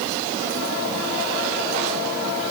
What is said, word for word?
(no speech)